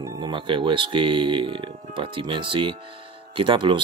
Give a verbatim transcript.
memakai U S G empat dimensi, kita belum